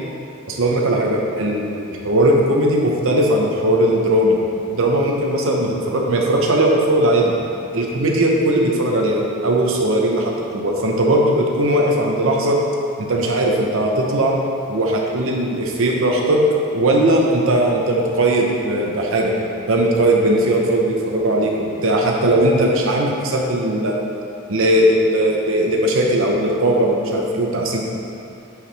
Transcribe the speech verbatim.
اصل لك على حاجه، الحوار الكوميدي مختلف عن الحوار الدراما. الدراما ممكن مثلا ما يتفرجش عليها اطفال عادي، الكوميديا الكل بيتفرج عليها، اول صغيرين لحد الكبار، فانت برضه بتكون واقف عند لحظه انت مش عارف انت هتطلع وهتقول الافيه براحتك ولا انت انت متقيد بحاجه، ده متقيد بان في اطفال بيتفرجوا عليك وبتاع، حتى لو انت مش عامل حساب لمشاكل او للقابه مش عارف ايه وتعسيب.